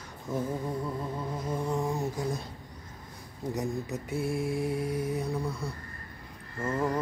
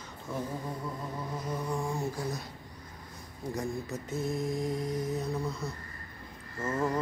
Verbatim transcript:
ओम गण गणपति नमः। ओम